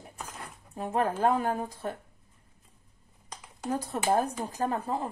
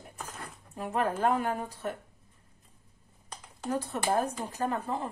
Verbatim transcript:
Donc voilà, là on a notre, notre base. Donc là maintenant, on